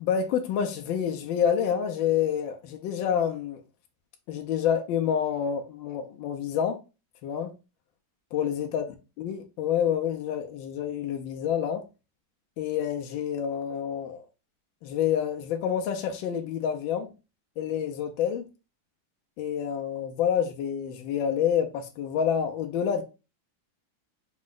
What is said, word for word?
Bah écoute, moi je vais, je vais y aller, hein. J'ai, j'ai déjà, hum, j'ai déjà eu mon, mon, mon visa, tu vois, pour les États-Unis. Ouais, ouais, ouais, j'ai déjà j'ai déjà eu le visa là. Et euh, j'ai, euh, je vais, euh, je vais commencer à chercher les billets d'avion et les hôtels. Et euh, voilà, je vais, je vais y aller parce que voilà, au-delà